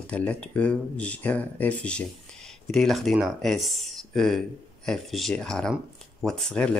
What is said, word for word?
مثلث او اف جي. اذا الا خدينا اس او اف جي هرم هو التصغير